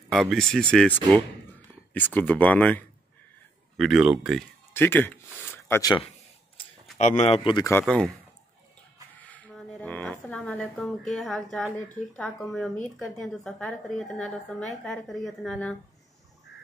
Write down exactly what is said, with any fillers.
अब इसी से इसको इसको दबाना है, वीडियो रुक गई। ठीक है, अच्छा अब मैं आपको दिखाता हूँ। अस्सलाम वालेकुम, के हाल चाल है? ठीक ठाक हो? मैं उम्मीद करते हैं तो सफ़र खरीदना लो समय कार खरीदना ला